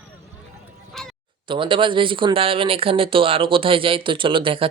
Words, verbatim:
তোমাদের পাশ বেশিক্ষণ দাঁড়াবেন এখানে, তো আরও কোথায় যাই তো চলো দেখা।